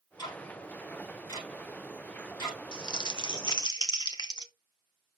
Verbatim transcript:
(no speech)